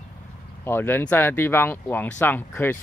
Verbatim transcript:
哦，人站的地方往上可以。